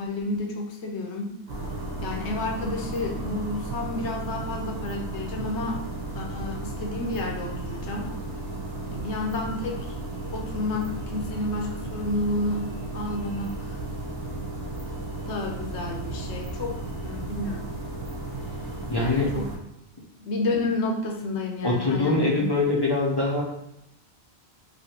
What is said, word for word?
Ailemi de çok seviyorum. Yani ev arkadaşı bulursam biraz daha fazla para vereceğim ama istediğim bir yerde oturacağım. Bir yandan tek oturmak, kimsenin başka sorumluluğunu almamak da güzel bir şey. Çok bilmiyorum. Yani çok bir dönüm noktasındayım yani. Oturduğum evi böyle biraz daha